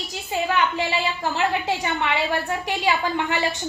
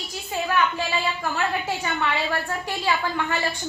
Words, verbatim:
ची सेवा आपल्याला या कमळगट्ट्याच्या माळेवर जर केली आपण महालक्ष्मी